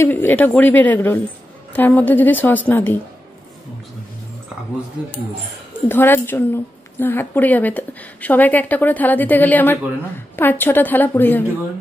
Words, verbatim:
এটা গরিবের এগরোল, তার মধ্যে যদি সস না দিই কাগজ দিয়ে কি হবে ধরার জন্য, না হাত পুড়ে যাবে। সবাইকে একটা করে থালা দিতে গেলে আমার পাঁচ ছটা থালা পুড়ে যাবে।